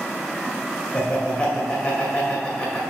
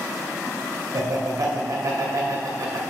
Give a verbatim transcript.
(no speech)